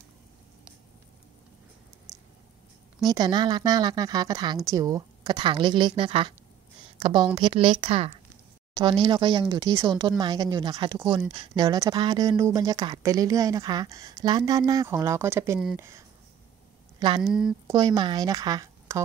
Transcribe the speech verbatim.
นี่แต่น่ารักน่ารักนะคะกระถางจิ๋วกระถางเล็กๆนะคะกระบองเพชรเล็กค่ะตอนนี้เราก็ยังอยู่ที่โซนต้นไม้กันอยู่นะคะทุกคนเดี๋ยวเราจะพาเดินดูบรรยากาศไปเรื่อยๆนะคะร้านด้านหน้าของเราก็จะเป็นร้านกล้วยไม้นะคะ